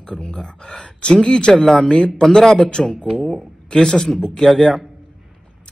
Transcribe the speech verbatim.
करूंगा। चिंगी चरला में पंद्रह बच्चों को केसेस में बुक किया गया।